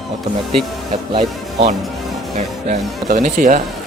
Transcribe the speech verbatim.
automatic headlight on. Oke, dan motor ini sih ya